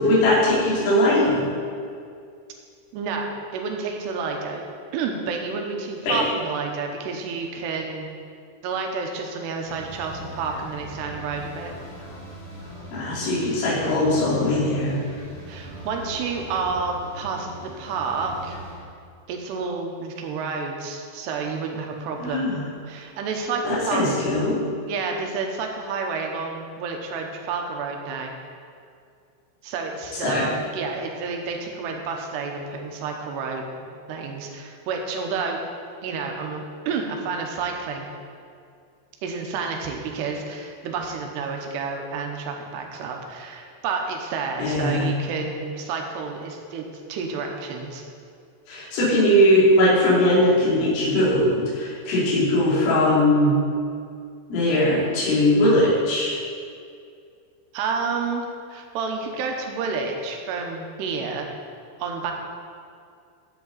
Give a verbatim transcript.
Would that take you to the light? No, it wouldn't take you to the Lido, but you wouldn't be too far from the Lido because you can. The Lido is just on the other side of Charlton Park, and then it's down the road a bit. Ah, so you can cycle almost all the way there. Once you are past the park, it's all little roads, so you wouldn't have a problem. And there's cycle that sounds cool. Yeah, there's a cycle highway along Woolwich Road, Trafalgar Road now. So it's so, uh, yeah, it, they, they took away the bus lane and put in cycle road lanes, which, although you know I'm a fan of cycling, is insanity because the buses have nowhere to go and the traffic backs up. But it's there, yeah. So you can cycle. It's, it's two directions. So can you, like from the Anglican Beach Road, could you go from there to Woolwich? Um. Well, you could go to Woolwich from here on back